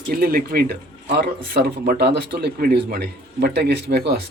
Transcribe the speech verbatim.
ಇಲ್ಲಿ liquid R Surf, but ಆದಷ್ಟು liquid use ಮಾಡಿ. ಬಟ್ಟೆಗೆ ಎಷ್ಟು ಬೇಕೋ ಅಷ್ಟು.